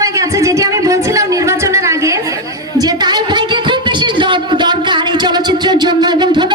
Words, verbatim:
গেছে, যেটি আমি বলছিলাম নির্বাচনের আগে যে তায়েব ভাইকে খুব বেশি দরকার এই চলচ্চিত্রের জন্য। এবং